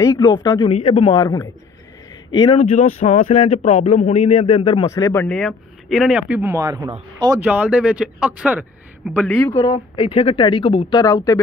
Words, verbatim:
ਕਈ ਲੋਫਟਾਂ 'ਚ ਨਹੀਂ, ਇਹ ਬਿਮਾਰ ਹੋਣੇ। ਇਹਨਾਂ ਨੂੰ ਜਦੋਂ ਸਾਂਸ ਲੈਣ 'ਚ ਪ੍ਰੋਬਲਮ ਹੋਣੀ, ਇਹਨਾਂ ਦੇ ਅੰਦਰ ਮਸਲੇ ਬਣਨੇ ਆ, ਇਹਨਾਂ ਨੇ ਆਪੇ ਬਿਮਾਰ ਹੋਣਾ। ਉਹ ਜਾਲ ਦੇ ਵਿੱਚ ਅਕਸਰ ਬਿਲੀਵ ਕਰੋ, ਇੱਥੇ ਇੱਕ ਟੈਡੀ ਕਬੂਤਰ ਆ ਉੱਤੇ